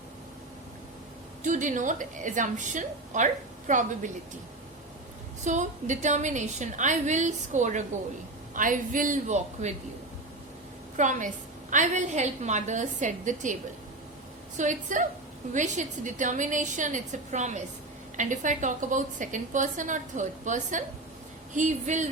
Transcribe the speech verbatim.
to denote assumption or probability. So determination, I will score a goal. I will walk with you. Promise, I will help mother set the table. So it's a wish, it's a determination, it's a promise. And if I talk about second person or third person, he will